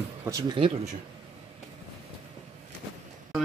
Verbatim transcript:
Подшипника нету ничего?